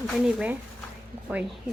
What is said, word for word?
ไปนี่ไหมปล่อย